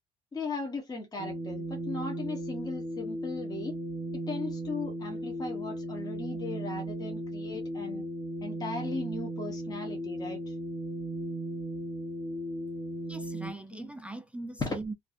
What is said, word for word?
They have different characters, but not in a single simple way. It tends to amplify what's already there rather than create an entirely new personality, right? Yes, right. Even I think the same.